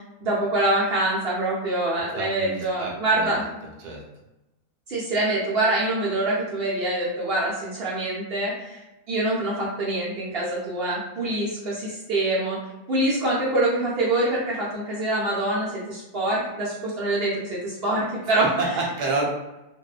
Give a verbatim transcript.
Dopo quella vacanza proprio, ehm, le hai detto: "Guarda" Totalmente, certo. Sì, sì, lei mi ha detto: "Guarda, io non vedo l'ora che tu vai via." Io ho detto: "Guarda, sinceramente io non ho fatto niente in casa tua, pulisco, sistemo, pulisco anche quello che fate voi perché fate un casino della Madonna, siete sporchi." Adesso questo non gli ho detto che siete sporchi, però Però